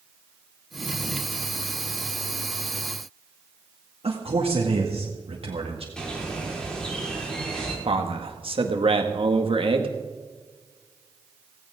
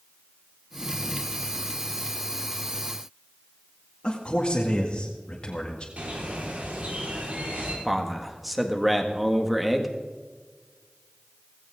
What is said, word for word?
"Of course it is," retorted "Father," said the rat all over egg.